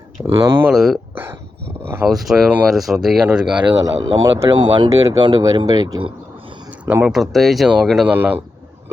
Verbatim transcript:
നമ്മൾ ഹൗസ് ഡ്രൈവർമാർ ശ്രദ്ധിക്കേണ്ട ഒരു കാര്യം എന്ന് പറഞ്ഞാൽ നമ്മളെപ്പോഴും വണ്ടി എടുക്കാൻ വേണ്ടി വരുമ്പോഴേക്കും നമ്മൾ പ്രത്യേകിച്ച് നോക്കേണ്ടതെന്ന് പറഞ്ഞാൽ